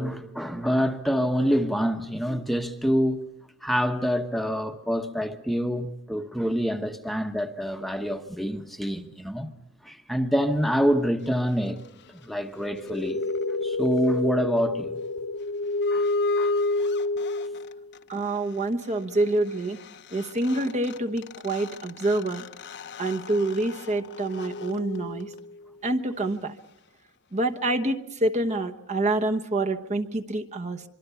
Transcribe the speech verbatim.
but uh, only once, you know, just to have that uh, perspective to truly understand that uh, value of being seen, you know, and then I would return it like gratefully. So, what about you? Uh, once absolutely, a single day to be quite observer and to reset uh, my own noise and to come back. But I did set an al- alarm for uh, twenty-three hours